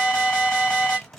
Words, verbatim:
(no speech)